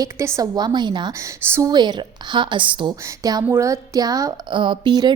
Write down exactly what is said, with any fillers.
एक ते सव्वा महिना सुवेर हा असतो, त्यामुळं त्या पिरियड